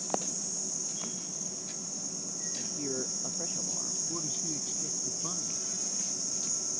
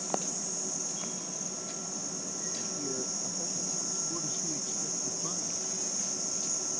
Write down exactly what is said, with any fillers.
Your a fresh alarm. What does he expect to find?